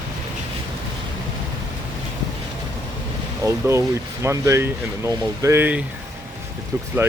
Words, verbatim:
Although it's Monday and a normal day, it looks like